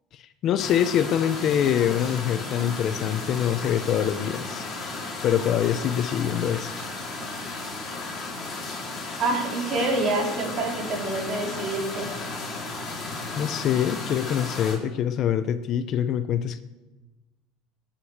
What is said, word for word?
No sé, ciertamente una mujer tan interesante no se ve todos los días, pero todavía estoy decidiendo eso. Ah, ¿y qué debería hacer para que termines de decidirte? No sé, quiero conocerte, quiero saber de ti, quiero que me cuentes